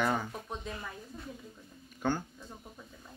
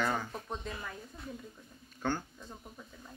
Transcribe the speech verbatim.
Son popos de mayo, son bien ricos. ¿Cómo? Son popos de mayo.